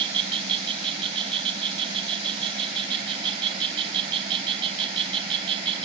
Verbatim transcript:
(no speech)